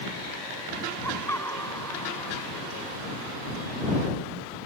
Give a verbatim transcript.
(no speech)